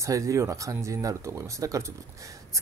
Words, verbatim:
されているような感じになると思います。だからちょっと